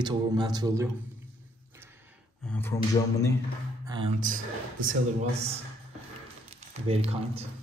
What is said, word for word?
over melt value uh, from Germany, and the seller was very kind.